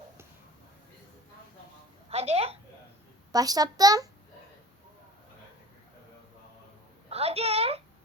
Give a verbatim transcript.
Hadi. Başlattım. Hadi.